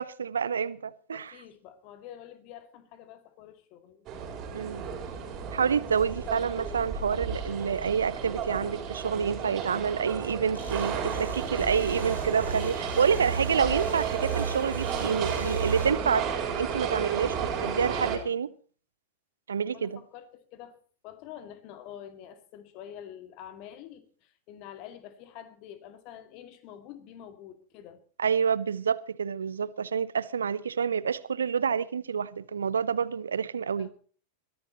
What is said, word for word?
افصل بقى انا امتى. مفيش بقى، ما دي بقول لك دي ارخم حاجه بقى في حوار الشغل. حاولي تزودي فعلا مثلا حوار ال- ال- اي اكتيفيتي عندك في الشغل ينفع يتعمل، اي ايفنت تفكي كده، اي ايفنت كده. وخلي بقول لك على حاجه، لو ينفع الحاجات في الشغل دي اللي اللي تنفع انت ما تعملهاش تديها لحد تاني، اعملي وانا كده. فكرت في كده في فتره ان احنا اه اني اقسم شويه الاعمال، ان على الاقل يبقى في حد يبقى مثلا ايه مش موجود بيه موجود كده. ايوه بالظبط كده، بالظبط عشان يتقسم عليكي شويه، ما يبقاش كل اللود عليكي انت لوحدك. الموضوع ده برضو بيبقى رخم قوي.